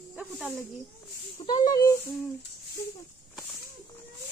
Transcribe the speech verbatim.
ফুটার লাগি ফুটার লাগি